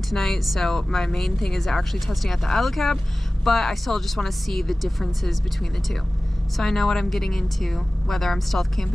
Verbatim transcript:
tonight, so my main thing is actually testing out the iLookab, but I still just want to see the differences between the two, so I know what I'm getting into, whether I'm stealth camping